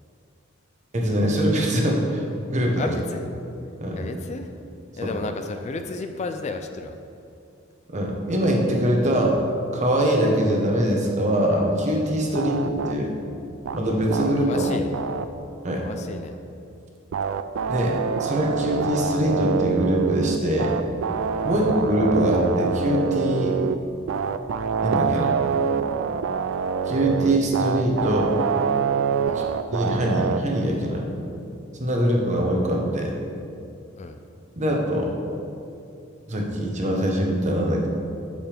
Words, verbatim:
えっとね、それ別のグループあ、だけど。別うん。別いや、でもなんかそれ、フルーツジッパー自体は知ってるわ。うん。今言ってくれた、可愛いだけじゃダメですかは、あのキューティーストリップっていう、また別グループなの。詳しいね。はい。詳しいね。で、それキューティーストリートっていうグループでして、もう一個グループがあって、キューティー、なんだっけな、キューティーストリートにハニー、ハニーだっけな。そんなグループがもう一個あって、うん。で、あと、さっき一番最初に言ったなんだっけ